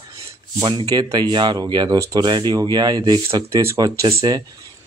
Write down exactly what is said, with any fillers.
बन के तैयार हो गया दोस्तों, रेडी हो गया। ये देख सकते हो इसको अच्छे से